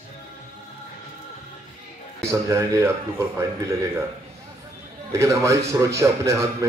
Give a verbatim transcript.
समझाएंगे, आपके ऊपर फाइन भी लगेगा, लेकिन हमारी सुरक्षा अपने हाथ में।